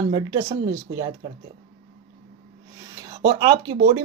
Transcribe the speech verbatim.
meditation में इसको याद करते हो और आपकी बॉडी